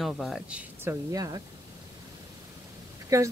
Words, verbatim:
Co jak? W każdym